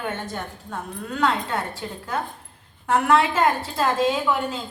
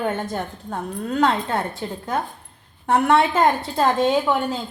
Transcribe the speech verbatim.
വെള്ളം ചേർത്തിട്ട് നന്നായിട്ട് അരച്ചെടുക്കുക. നന്നായിട്ട് അരച്ചിട്ട് അതേപോലെ